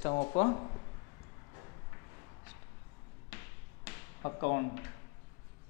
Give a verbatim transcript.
sum of a account